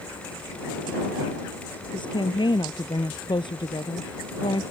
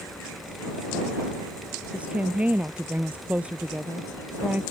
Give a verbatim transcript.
This campaign ought to bring us closer together, right?